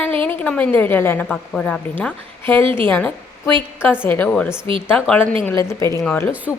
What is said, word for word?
இன்றைக்கி நம்ம இந்த வீடியோவில் என்ன பார்க்க போகிறோம் அப்படின்னா ஹெல்த்தியான குயிக்காக செய்கிற ஒரு ஸ்வீட்டாக குழந்தைங்கலேருந்து பெரியவங்க வரலும் சூப்